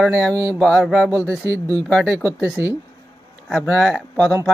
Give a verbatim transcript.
কারণে আমি বারবার বলতেছি দুই পার্টে করতেছি। আপনারা প্রথম